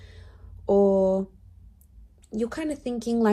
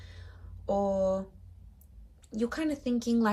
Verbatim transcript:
or you're kind of thinking like,